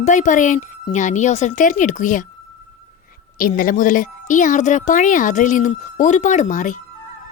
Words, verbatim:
By പറയാൻ ഞാൻ ഈ അവസരം തിരഞ്ഞെടുക്കുകയാ. ഇന്നലെ മുതൽ ഈ ആർദ്ര പഴയ ആർദ്രയിൽ നിന്നും ഒരുപാട് മാറി.